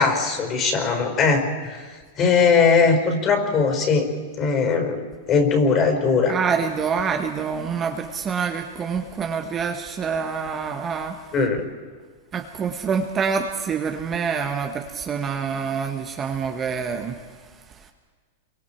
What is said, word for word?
basso, diciamo, eh. Eh, purtroppo sì, eh, è dura, è dura. Arido, arido, una persona che comunque non riesce a, a- Mm. a confrontarsi, per me è una persona, diciamo, che